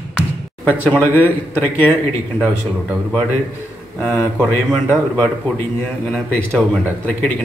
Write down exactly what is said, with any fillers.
പച്ചമുളക് ഇത്രയ്ക്ക് ഇടിക്കേണ്ട ആവശ്യമുള്ളൂ കേട്ടോ. ഒരുപാട് കുറയും വേണ്ട, ഒരുപാട് പൊടിഞ്ഞ് ഇങ്ങനെ പേസ്റ്റ് ആവും വേണ്ട. ഇത്രയ്ക്ക് ഇടിക്കേണ്ട